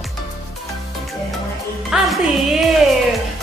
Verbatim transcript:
Adik.